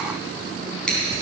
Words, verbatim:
(no speech)